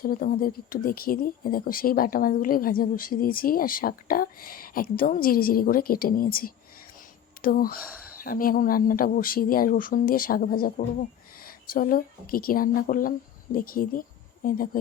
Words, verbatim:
চলো তোমাদেরকে একটু দেখিয়ে দিই। দেখো সেই বাটা মাছগুলোই ভাজা বসিয়ে দিয়েছি, আর শাকটা একদম জিরি জিরি করে কেটে নিয়েছি। তো আমি এখন রান্নাটা বসিয়ে দিই, আর রসুন দিয়ে শাক ভাজা করব। চলো কি কি রান্না করলাম দেখিয়ে দিই। এই দেখো